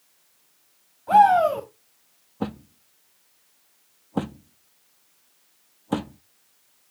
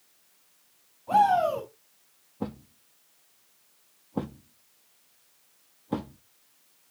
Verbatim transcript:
(no speech)